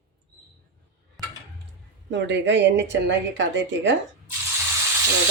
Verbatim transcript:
ನೋಡಿರಿ ಈಗ ಎಣ್ಣೆ ಚೆನ್ನಾಗಿ ಕಾದೈತಿ. ಈಗ